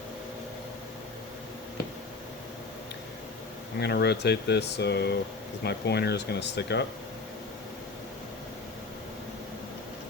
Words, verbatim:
I'm going to rotate this so because my pointer is going to stick up.